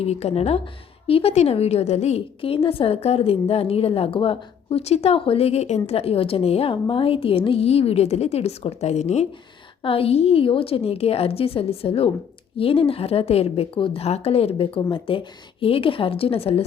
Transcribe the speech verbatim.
TV Kannada. ಇವತ್ತಿನ ವಿಡಿಯೋದಲ್ಲಿ ಕೇಂದ್ರ ಸರ್ಕಾರದಿಂದ ನೀಡಲಾಗುವ ಉಚಿತ ಹೊಲಿಗೆ ಯಂತ್ರ ಯೋಜನೆಯ ಮಾಹಿತಿಯನ್ನು ಈ ವಿಡಿಯೋದಲ್ಲಿ ತಿಳಿಸ್ಕೊಡ್ತಾ ಇದ್ದೀನಿ. ಈ ಯೋಜನೆಗೆ ಅರ್ಜಿ ಸಲ್ಲಿಸಲು ಏನೇನು ಅರ್ಹತೆ ಇರಬೇಕು, ದಾಖಲೆ ಇರಬೇಕು ಮತ್ತು ಹೇಗೆ ಅರ್ಜಿನ ಸಲ್ಲಿಸ